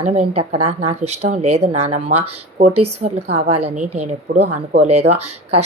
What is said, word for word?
జ్ఞానం ఏంటక్కడ? నాకు ఇష్టం లేదు నానమ్మ, కోటీశ్వర్లు కావాలని నేను ఎప్పుడూ అనుకోలేదు.